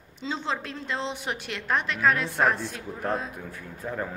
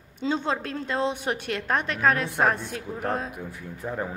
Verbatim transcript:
Nu vorbim de o societate care să asigură... Nu s-a discutat înființarea